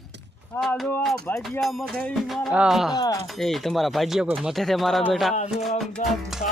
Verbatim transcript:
હા જો આ ભાજીયા મથે મારા એ તમારા ભાજીયા કોઈ મથે છે મારા બેટા